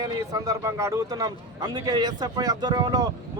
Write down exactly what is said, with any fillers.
ఈ సందర్భంగా అడుగుతున్నాం. అందుకే ఎస్ఎఫ్ఐ ఆధ్వర్యంలో